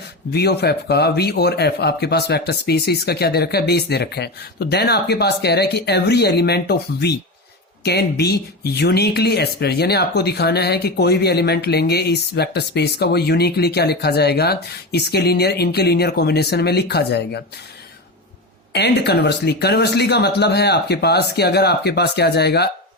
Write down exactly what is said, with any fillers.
We of F का, we और F आपके पास वेक्टर स्पेस है, इसका क्या दे रखा है, बेस दे रखा है। तो देन आपके पास कह रहा है कि every element of we can be uniquely express, यानी आपको दिखाना है कि कोई भी एलिमेंट लेंगे इस वेक्टर स्पेस का, वो यूनिकली क्या लिखा जाएगा, इसके लीनियर, इनके लीनियर कॉम्बिनेशन में लिखा जाएगा। एंड कन्वर्सली, कन्वर्सली का मतलब है आपके पास कि अगर आपके पास क्या जाएगा,